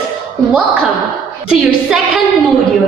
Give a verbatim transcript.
Welcome to your second module.